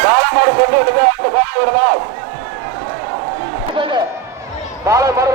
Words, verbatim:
காலை மாடு கொண்டு காலை விடலாம் காலை மாடு